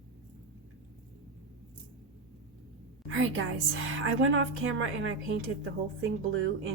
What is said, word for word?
Alright guys, I went off camera and I painted the whole thing blue in